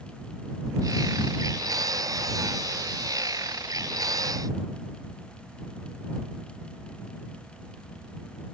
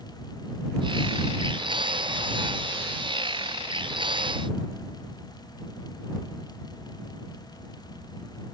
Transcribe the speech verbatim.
(no speech)